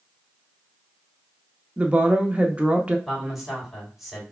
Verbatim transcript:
The bottom had dropped. Baba Mustafa said